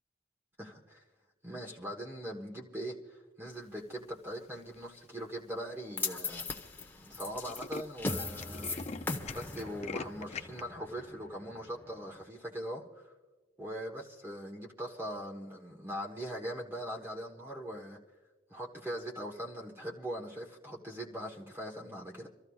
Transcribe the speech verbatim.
ماشي، بعدين بنجيب ايه؟ ننزل بالكبدة بتاعتنا، نجيب نص كيلو كبدة بقري، آه، صوابع مثلا وبس، يبقوا محمرين ملح وفلفل وكمون وشطة خفيفة كده اهو. وبس، آه، نجيب طاسة ن- نعليها جامد بقى، نعلي عليها النار ونحط فيها زيت أو سمنة اللي تحبه. أنا شايف تحط زيت بقى عشان كفاية سمنة على كده.